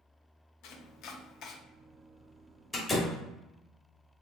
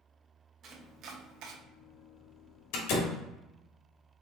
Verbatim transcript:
(no speech)